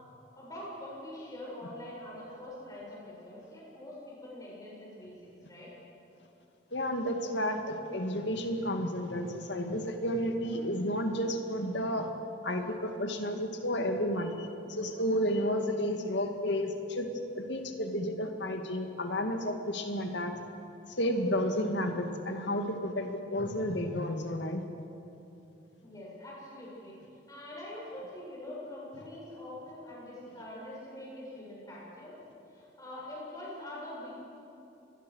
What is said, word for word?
About what we share online are the first lines of defense, yet most people neglect the basics, right? Yeah, and that's where the education comes in. Right? So cybersecurity is not just for the I T professionals, it's for everyone. So school, universities, workplace should teach the digital hygiene, awareness of phishing attacks, safe browsing habits, and how to protect the personal data also, right? Yes, absolutely. And I also think, you know, companies often underst- underestimate the human factor. Uh, employees are the